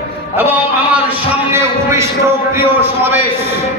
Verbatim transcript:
এবং আমার সামনে উপবিষ্ট প্রিয় সমাবেশ